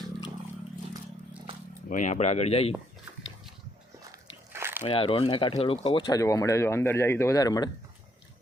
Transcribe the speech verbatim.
અહીં આપણે આગળ જઈએ. અહીં આ રોડના કાંઠે થોડુંક ઓછા જોવા મળે, જો અંદર જઈએ તો વધારે મળે.